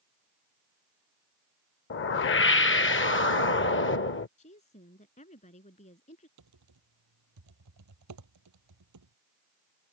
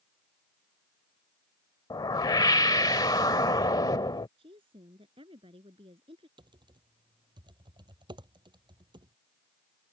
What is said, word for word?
She assumed that everybody would be as interested.